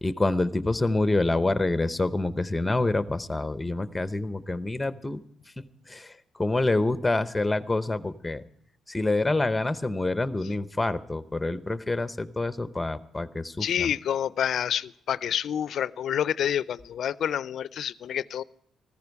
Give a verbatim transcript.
Y cuando el tipo se murió, el agua regresó como que si nada hubiera pasado. Y yo me quedé así como que, mira tú, cómo le gusta hacer la cosa, porque si le diera la gana se murieran de un infarto, pero él prefiere hacer todo eso para que sufran. Sí, como para que sufran, como es lo que te digo, cuando van con la muerte se supone que todo.